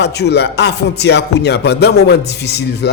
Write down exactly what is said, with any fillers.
la frontière kounya pendant moment difficile